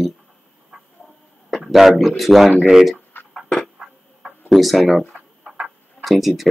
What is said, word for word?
that would be two hundred cosine of twenty-three.